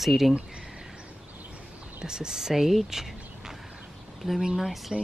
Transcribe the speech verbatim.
seeding. This is sage, blooming nicely.